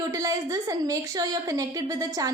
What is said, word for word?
Utilize this and make sure you're connected with the channel.